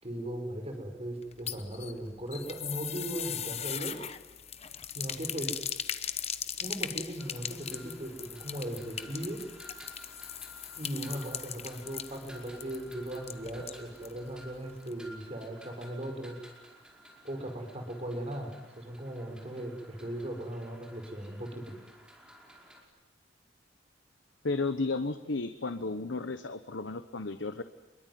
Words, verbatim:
que digo, marica, pero que está en la religión correcta, no digo en el caso de Dios, sino que pues uno pues tiene ignorancia que es como de desequilibrio y uno no, por ejemplo, pasa que Dios va a mirar, que está rezando en esto y se haga capaz el otro, o capaz tampoco haya nada. Entonces son como momentos de que yo digo, bueno, una reflexión un poquito. Pero digamos que cuando uno reza, o por lo menos cuando yo rezo,